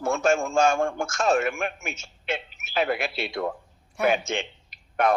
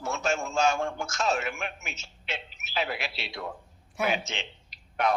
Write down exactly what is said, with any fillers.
หมุนไปหมุนมามันมันเข้าเลยไม่มีแค่ให้ไปแค่สี่ตัวแปดเจ็ดเก้า